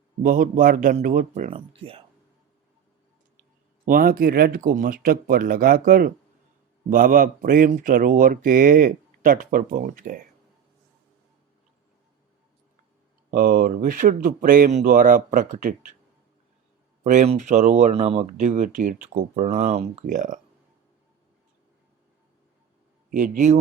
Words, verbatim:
बहुत बार दंडवत प्रणाम किया। वहां की रज को मस्तक पर लगाकर बाबा प्रेम सरोवर के तट पर पहुंच गए और विशुद्ध प्रेम द्वारा प्रकटित प्रेम सरोवर नामक दिव्य तीर्थ को प्रणाम किया। ये जीवन